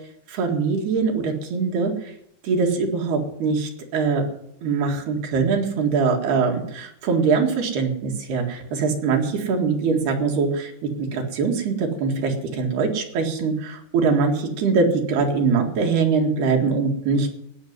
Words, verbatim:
Familien oder Kinder, die das überhaupt nicht, äh, machen können von der, ähm vom Lernverständnis her. Das heißt, manche Familien, sagen wir so, mit Migrationshintergrund, vielleicht die kein Deutsch sprechen oder manche Kinder, die gerade in Mathe hängen bleiben und nicht